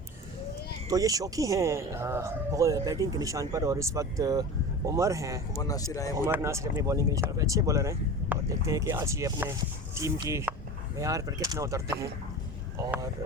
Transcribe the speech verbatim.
तो ये शौकी हैं बैटिंग के निशान पर और इस वक्त उमर हैं उमर नासिर आए उमर नासिर अपनी बॉलिंग के निशान पर अच्छे बॉलर हैं और देखते हैं कि आज ये अपने टीम की मेयार पर कितना उतरते हैं और